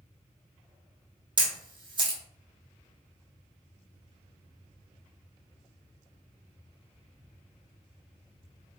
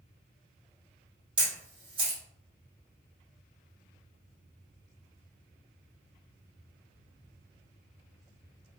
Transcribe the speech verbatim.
(no speech)